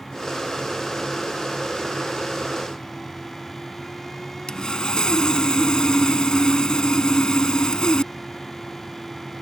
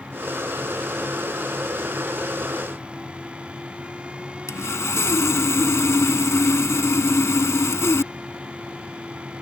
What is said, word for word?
(no speech)